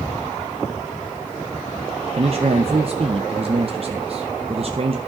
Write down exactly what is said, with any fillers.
Finish ran full speed to his master's house, where the stranger